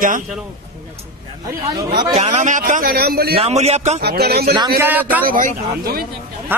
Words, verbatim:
क्या क्या नाम है आपका? नाम बोलिए, नाम बोलिए आपका। नाम क्या है आपका?